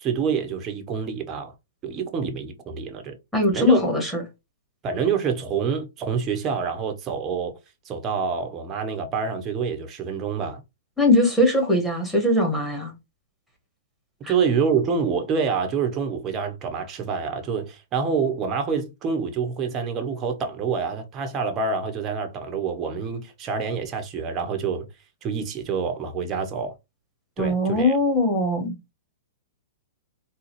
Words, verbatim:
最多也就是一公里吧，有一公里没一公里呢，这哪有这么好的事儿？反正就是从从学校，然后走走到我妈那个班上，最多也就十分钟吧。那你就随时回家，随时找妈呀。就也就是中午，对啊，就是中午回家找妈吃饭呀，就然后我妈会中午就会在那个路口等着我呀，她她下了班儿然后就在那儿等着我，我们十二点也下学，然后就就一起就往回家走，对，就这样。哦，